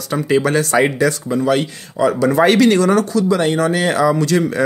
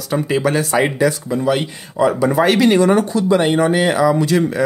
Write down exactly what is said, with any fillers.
Custom table है, side desk बनवाई और बनवाई भी नहीं, उन्होंने खुद बनाई। इन्होंने मुझे